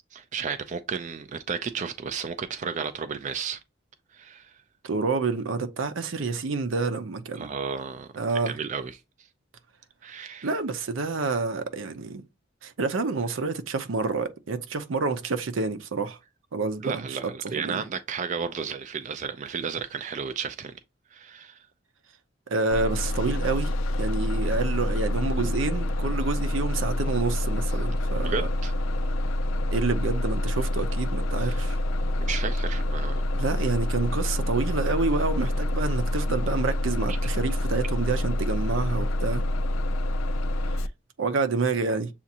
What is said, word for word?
مش عارف، ممكن انت اكيد شفته، بس ممكن تتفرج على تراب الماس. تراب الم- اه ده بتاع آسر ياسين ده لما كان. اه ده اه. جميل قوي. لا بس ده يعني الأفلام المصرية تتشاف مرة، يعني تتشاف مرة وما تتشافش تاني بصراحة. خلاص بقى لا مش لا لا، هتصل يعني معايا. عندك حاجة برضه زي الفيل الأزرق، ما الفيل الأزرق كان حلو واتشاف تاني. آه بس طويل قوي يعني، أقل يعني هم جزئين، كل جزء فيهم ساعتين ونص مثلا. ف بجد. ايه اللي بجد؟ ما انت شفته اكيد، ما انت عارف. مش فاكر ما... لا يعني كان قصة طويلة قوي بقى، ومحتاج بقى انك تفضل بقى مركز مع التخاريف بتاعتهم دي عشان تجمعها وبتاع. وجع دماغي يعني.